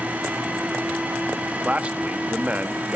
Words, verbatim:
Last week, the men